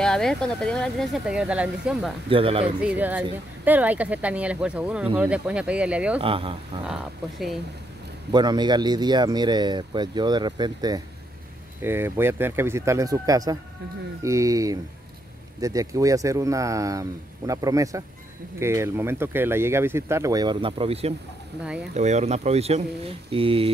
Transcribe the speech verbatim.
A ver, cuando pedimos la bendición, siempre Dios da la bendición, va. Dios da la bendición. Sí, Dios da la bendición. Sí. Pero hay que hacer también el esfuerzo uno, nosotros mm. después de pedirle a Dios. Ajá, ajá. Ah, pues sí. Bueno, amiga Lidia, mire, pues yo de repente eh, voy a tener que visitarla en su casa uh-huh. y desde aquí voy a hacer una, una promesa uh-huh. que el momento que la llegue a visitar le voy a llevar una provisión. Vaya. Le voy a llevar una provisión sí. y